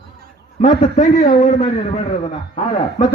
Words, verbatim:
ಮತ್ತೆ ತಂಗಿಗೆ ಅವಳು ಮಾಡಿ ಇರಬೇಡ್ರಿ ಅದನ್ನ. ಹೌದಾ ಮತ್ತೆ